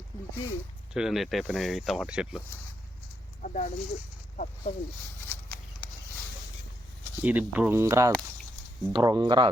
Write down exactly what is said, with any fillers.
చూడండి ఎట్ అయిపోయినాయి టమాటా చెట్లు. ఇది భృంగరాజ్ భృంగరాజ్